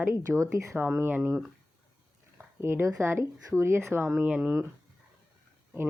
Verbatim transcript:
సారి జ్యోతిస్వామి అని, ఏడోసారి సూర్యస్వామి అని,